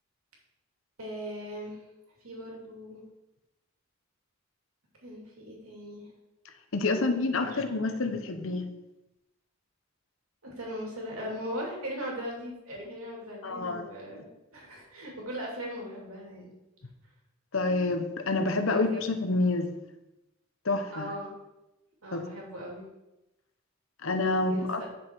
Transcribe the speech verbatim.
آآ في برضه كان في إيه تاني؟ أنتِ أصلًا مين أكتر ممثل بتحبيه؟ أكتر ممثلة آآ من واضح كريم عبد العزيز، يعني كريم عبد العزيز آه. و وكل أفلامه باحبها يعني. طيب أنا باحب أوي وأنتِ؟ باشا تلميذ، تحفة. آه، آه خطير. باحبه أوي. أنا في م أك ناس